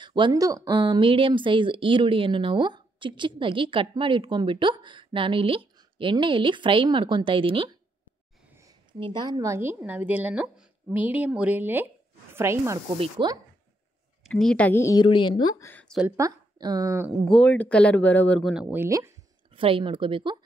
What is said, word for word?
ಒಂದು medium size ಈರುಳ್ಳಿಯನ್ನು ನಾವು ಚಿಕ್ಕ ಚಿಕ್ಕದಾಗಿ ಕಟ್ ಮಾಡಿ ಇಟ್ಕೊಂಡ್ಬಿಟ್ಟು ನಾನು ಇಲ್ಲಿ ಎಣ್ಣೆಯಲ್ಲಿ ಫ್ರೈ ಮಾಡ್ಕೊತಾ ಇದ್ದೀನಿ. ನಿಧಾನವಾಗಿ ನಾವಿದೆಲ್ಲನೂ ಮೀಡಿಯಮ್ ಉರಿಯಲ್ಲೇ ಫ್ರೈ ಮಾಡ್ಕೋಬೇಕು. ನೀಟಾಗಿ ಈರುಳ್ಳಿಯನ್ನು ಸ್ವಲ್ಪ ಗೋಲ್ಡ್ ಕಲರ್ ಬರೋವರೆಗೂ ನಾವು ಇಲ್ಲಿ ಫ್ರೈ ಮಾಡ್ಕೋಬೇಕು.